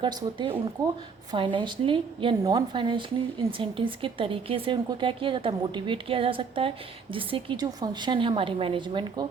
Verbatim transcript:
workers होते हैं उनको फाइनेंशियली या नॉन फाइनेंशियली इंसेंटिव्स के तरीके से उनको क्या किया जाता है, मोटिवेट किया जा सकता है, जिससे कि जो फंक्शन है हमारे मैनेजमेंट को